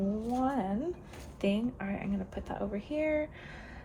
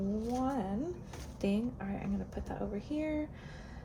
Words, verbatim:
one thing. All right, I'm gonna put that over here.